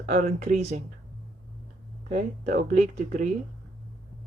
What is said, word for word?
are increasing. Okay, the oblique degree